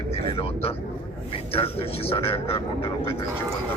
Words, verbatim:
दिलेलं होतं. मी त्याच दिवशी साडे अकरा कोटी रुपये त्यांची मंजूर